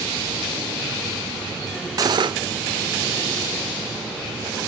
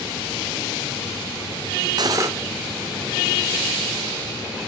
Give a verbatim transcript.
(no speech)